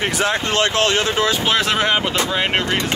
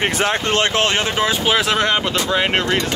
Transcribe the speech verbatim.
Exactly like all the other Doors players ever had, but the brand new redesign.